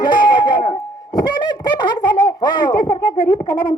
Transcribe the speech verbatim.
महाग झाले. त्यासारख्या गरीब कलावंत